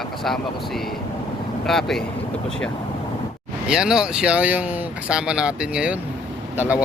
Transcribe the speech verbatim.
Kasama ko si Rape. Ito po siya. Ayan o, siya yung kasama natin ngayon. Dalawa